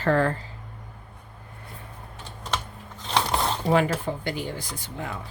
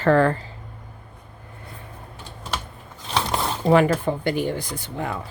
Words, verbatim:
her wonderful videos as well.